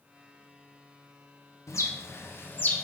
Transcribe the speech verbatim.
(no speech)